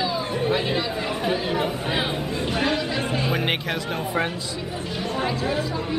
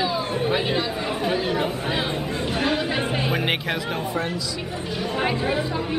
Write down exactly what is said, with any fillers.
When Nick has no friends.